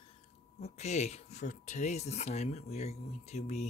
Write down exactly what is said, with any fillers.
Okay, for today's assignment, we are going to be